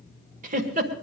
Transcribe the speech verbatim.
(no speech)